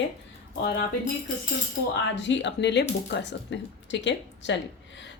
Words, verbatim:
और आप इन्हीं क्रिस्टल्स को आज ही अपने लिए बुक कर सकते हैं। ठीक है, चलिए